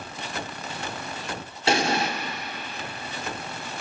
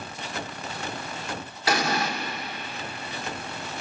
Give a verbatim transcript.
(no speech)